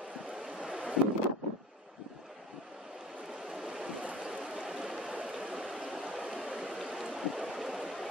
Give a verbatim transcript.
(no speech)